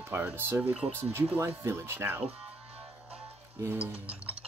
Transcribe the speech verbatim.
Part of the Survey Corps in Jubilife Village now. Yay.